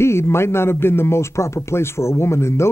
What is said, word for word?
might not have been the most proper place for a woman in those